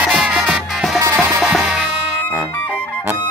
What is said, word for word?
(no speech)